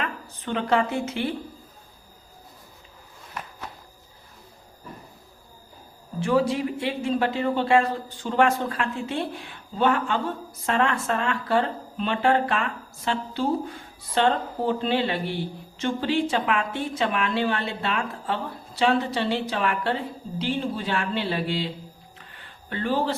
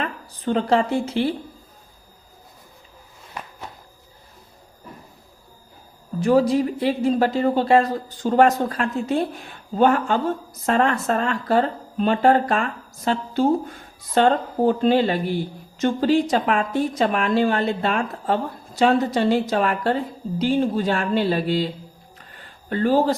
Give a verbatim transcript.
सुरकाती थी, जो जीव एक दिन बटेरों को क्या सुरवा सुरखाती थी वह अब सराह सराह कर मटर का सत्तू सर पोटने लगी। चुपड़ी चपाती चबाने वाले दांत अब चंद चने चबाकर दिन गुजारने लगे। लोग